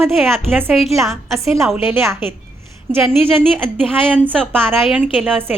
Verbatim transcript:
मध्ये आतल्या साईडला असे लावलेले आहेत. ज्यांनी ज्यांनी अध्यायांचं पारायण केलं असेल